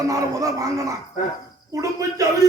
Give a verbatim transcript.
வாங்கினா குடும்பம்